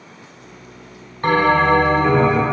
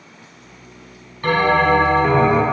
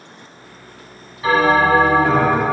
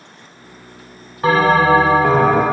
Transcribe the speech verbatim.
(no speech)